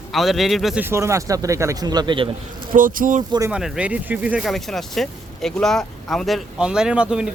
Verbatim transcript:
আমাদের রেডি ড্রেসের শোরুমে আসলে আপনারা এই কালেকশনগুলো পেয়ে যাবেন। প্রচুর পরিমাণে রেডি থ্রি পিসের কালেকশন আসছে, এগুলা আমাদের অনলাইনের মাধ্যমে